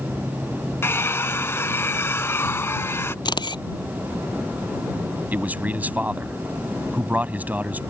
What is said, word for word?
It was Rita's father, who brought his daughter's